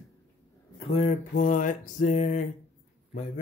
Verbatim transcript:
Claire Potts there. My